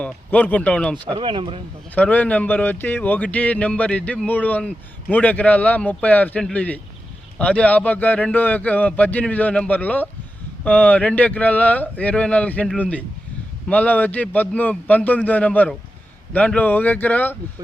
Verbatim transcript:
కోరుకుంటా ఉన్నాం sir. Survey number వచ్చి ఒకటి నెంబర్ ఇది మూడు మూడు ఎకరాల ముప్పై ఆరు సెంట్లు ఇది. అది ఆ పక్క రెండో పద్దెనిమిదో నెంబర్లో రెండు ఎకరాల ఇరవై నాలుగు సెంట్లు ఉంది. మళ్ళీ వచ్చి పద్మూ పంతొమ్మిదో నెంబరు దాంట్లో ఒక ఎకరా